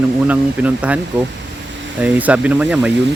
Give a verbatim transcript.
Nung unang pinuntahan ko ay sabi naman niya may yun